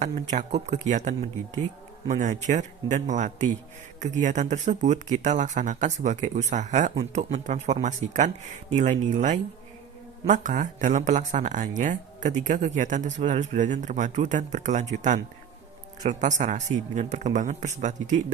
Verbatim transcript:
mencakup kegiatan mendidik, mengajar, dan melatih. Kegiatan tersebut kita laksanakan sebagai usaha untuk mentransformasikan nilai-nilai. Maka dalam pelaksanaannya, ketiga kegiatan tersebut harus berjalan terpadu dan berkelanjutan, serta serasi dengan perkembangan peserta didik